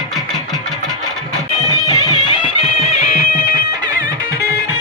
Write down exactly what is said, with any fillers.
(no speech)